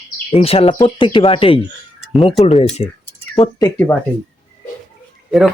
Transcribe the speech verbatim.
ইনশাল্লাহ প্রত্যেকটি বাটেই মুকুল রয়েছে, প্রত্যেকটি বাটেই।